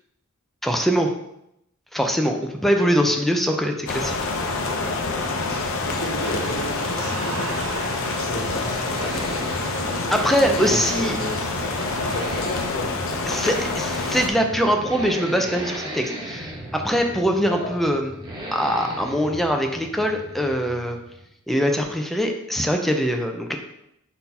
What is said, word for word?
Forcément. Forcément. On peut pas évoluer dans ce milieu sans connaître ces classiques. Après, aussi... C'est de la pure impro, mais je me base quand même sur ces textes. Après, pour revenir un peu euh, à, à mon lien avec l'école euh, et mes matières préférées, c'est vrai qu'il y avait... Euh, donc,